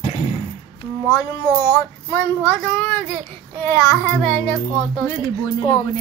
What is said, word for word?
Mon mon mon brother, I have a